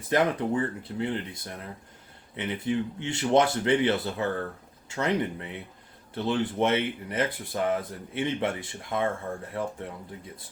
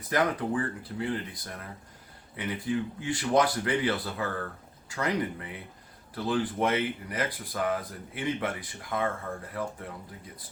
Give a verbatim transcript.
It's down at the Weirton Community Center, and if you you should watch the videos of her training me to lose weight and exercise, and anybody should hire her to help them to get